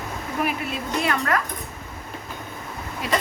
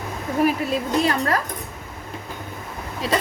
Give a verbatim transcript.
এবং একটা লেবু দিয়ে আমরা এটা